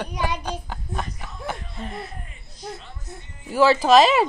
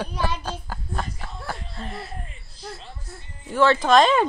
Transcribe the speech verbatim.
You are tired?